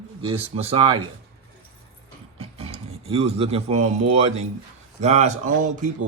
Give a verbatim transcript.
this Messiah. He was looking for him more than God's own people